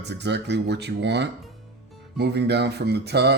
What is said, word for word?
That's exactly what you want. Moving down from the top,